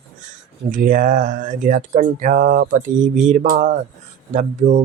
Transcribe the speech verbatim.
गिरत्कंठपति भीरमा दभ्यो